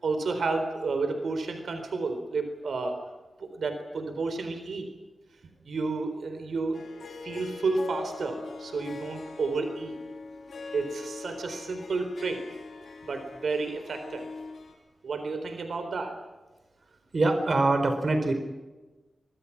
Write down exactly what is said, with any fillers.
also help uh, with the portion control, like, uh, po- that po- the portion we eat, you you feel full faster, so you don't overeat. It's such a simple trick, but very effective. What do you think about that? Yeah, uh, definitely.